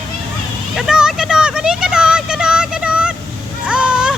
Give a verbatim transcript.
กระโดดกระโดดวันนี้กระโดดกระโดดกระโดดเออ